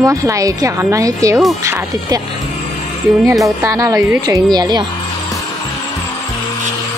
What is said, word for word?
mua lại cái họ nói chéo khá tuyệt đẹp dù như lâu ta nó là dưới trời nhẹ liền